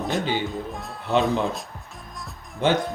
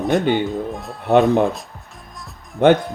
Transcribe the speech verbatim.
Ne bir harman. Bak